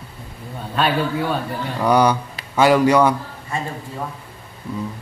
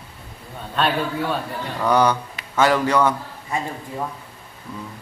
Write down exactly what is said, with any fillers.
hai chục triệu à? À, hai đồng triệu không? Hai chục triệu. Ừ.